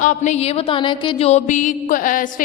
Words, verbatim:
आपने ये बताना है कि जो भी